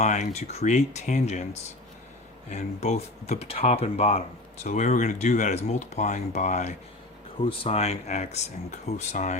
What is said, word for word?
trying to create tangents in both the top and bottom. So the way we're going to do that is multiplying by cosine x and cosine